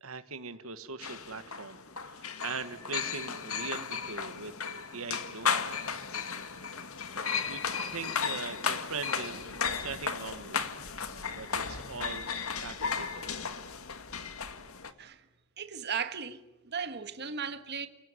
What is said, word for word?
hacking into a social platform and replacing real people with A I clones. You think uh, your friend is chatting normally, but it's all fabricated. Exactly. The emotional manipulation